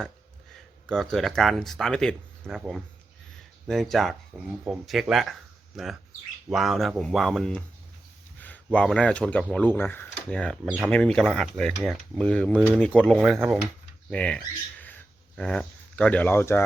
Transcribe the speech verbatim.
ก็เกิดอาการสตาร์ทไม่ติดนะครับผมเนื่องจากผมผมเช็คแล้วนะวาล์วนะครับผมวาล์วมันวาล์วมันน่าจะชนกับหัวลูกนะเนี่ยมันทำให้ไม่มีกำลังอัดเลยเนี่ยมือมือนี่กดลงเลยนะครับผมเนี่ยนะฮะก็เดี๋ยวเราจะ